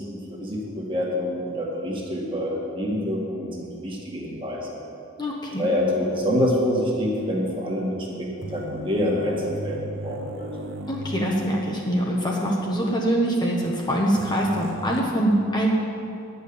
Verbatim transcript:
Risikobewertungen oder Berichte über Nebenwirkungen sind wichtige Hinweise. Okay. Sei also besonders vorsichtig, wenn vor allem mit spektakulären Einzelfällen gesprochen wird. Okay, das merke ich mir. Und was machst du so persönlich, wenn jetzt im Freundeskreis dann alle von einem